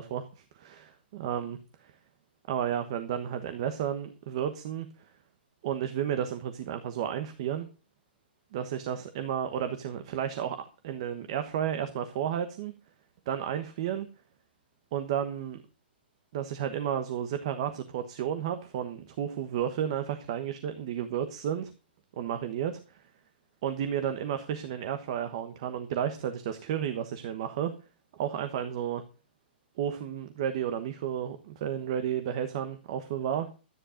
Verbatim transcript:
vor. Ähm, aber ja, wenn dann halt entwässern, würzen und ich will mir das im Prinzip einfach so einfrieren, dass ich das immer, oder beziehungsweise vielleicht auch in dem Airfryer erstmal vorheizen, dann einfrieren und dann, dass ich halt immer so separate Portionen habe von Tofu-Würfeln, einfach klein geschnitten, die gewürzt sind und mariniert und die mir dann immer frisch in den Airfryer hauen kann und gleichzeitig das Curry, was ich mir mache, auch einfach in so Ofen-ready oder Mikrowellen-ready Behältern aufbewahre